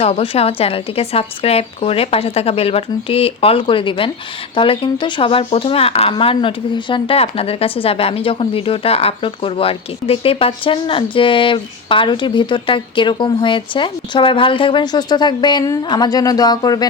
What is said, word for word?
অবশ্যই আমার চ্যানেলটিকে সাবস্ক্রাইব করে পাশে থাকা বেল বাটনটি অল করে দিবেন, তাহলে কিন্তু সবার প্রথমে আমার নোটিফিকেশানটা আপনাদের কাছে যাবে আমি যখন ভিডিওটা আপলোড করব আর কি। দেখতেই পাচ্ছেন যে পাউরুটির ভিতরটা কীরকম হয়েছে। সবাই ভালো থাকবেন, সুস্থ থাকবেন, আমার জন্য দোয়া করবেন।